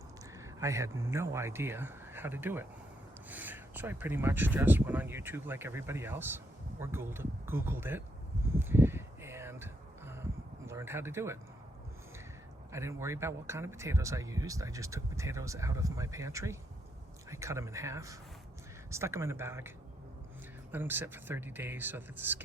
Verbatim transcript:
I had no idea how to do it. So I pretty much just went on YouTube like everybody else, or Googled, Googled it, and um, learned how to do it. I didn't worry about what kind of potatoes I used. I just took potatoes out of my pantry. I cut them in half, stuck them in a bag, let them sit for thirty days so that the skin